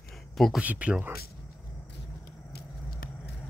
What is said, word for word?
보고 싶여.